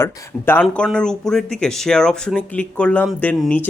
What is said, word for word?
ডান corner উপরের দিকে share অপশনে ক্লিক করলাম, দেন নিচে